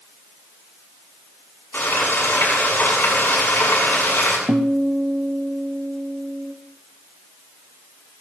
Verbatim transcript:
(no speech)